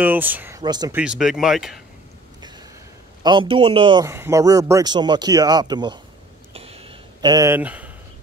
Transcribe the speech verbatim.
Rest in peace, Big Mike. I'm doing uh, my rear brakes on my Kia Optima, and